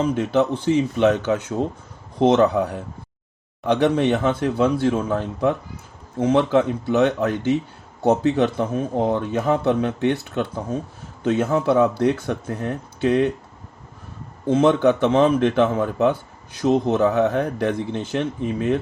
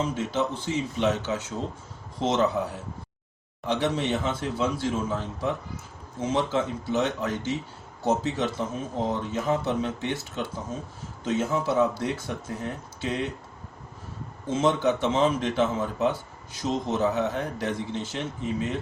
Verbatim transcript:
Data उसी employ का show हो रहा है। अगर मैं यहाँ से वन ज़ीरो नाइन पर उमर का एम्प्लॉय आईडी कॉपी करता हूँ और यहाँ पर मैं पेस्ट करता हूँ, तो यहाँ पर आप देख सकते हैं कि उमर का तमाम डेटा हमारे पास शो हो रहा है, डेजिग्नेशन, ईमेल,